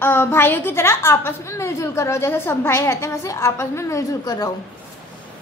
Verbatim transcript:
भाइयों की तरह आपस में मिलजुल कर रहो, जैसे सब भाई रहते हैं वैसे आपस में मिलजुल कर रहो।